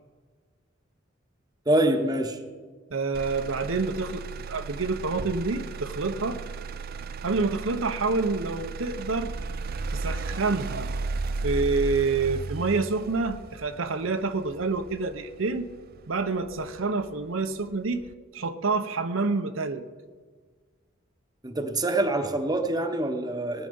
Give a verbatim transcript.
طيب ماشي. آه بعدين بتخلط، بتجيب الطماطم دي تخلطها. قبل ما تخلطها حاول لو تقدر تسخنها في في ميه سخنه، تخليها تاخد غلوه كده دقيقتين. بعد ما تسخنها في الميه السخنه دي تحطها في حمام تلج. انت بتسهل على الخلاط يعني ولا